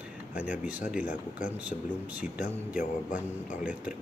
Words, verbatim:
hanya bisa dilakukan sebelum sidang jawaban oleh terdakwa.